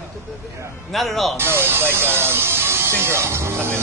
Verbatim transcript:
Not at all. No, it's like um, syndrome or something.